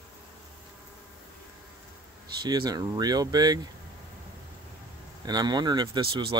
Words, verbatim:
She isn't real big, and I'm wondering if this was like